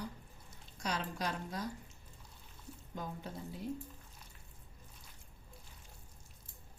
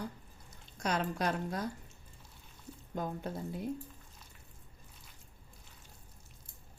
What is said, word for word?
కారం కారంగా బాగుంటుందండి.